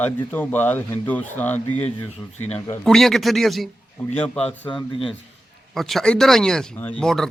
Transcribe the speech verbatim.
ਅੱਜ ਤੋਂ ਬਾਅਦ ਹਿੰਦੁਸਤਾਨ ਦੀ ਇਹ ਜਸੂਸੀ ਨਾ ਕਰ। ਕੁੜੀਆਂ ਕਿੱਥੇ ਦੀਆਂ ਸੀ? ਕੁੜੀਆਂ ਪਾਕਿਸਤਾਨ ਦੀਆਂ ਸੀ। ਅੱਛਾ, ਇੱਧਰ ਆਈਆਂ ਸੀ ਬਾਰਡਰ